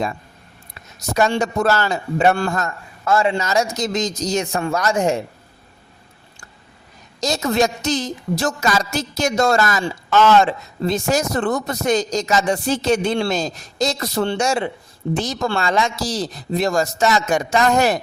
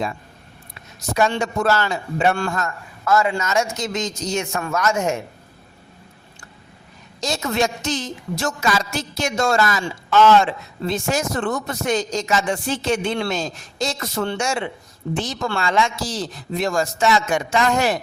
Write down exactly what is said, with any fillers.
स्कंद पुराण ब्रह्मा और नारद के बीच ये संवाद है। एक व्यक्ति जो कार्तिक के दौरान और विशेष रूप से एकादशी के दिन में एक सुंदर दीपमाला की व्यवस्था करता है